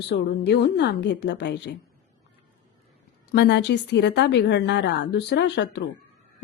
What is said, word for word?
सोडून देऊन नाम घेतलं पाहिजे. मनाची स्थिरता बिघडणारा दुसरा शत्रू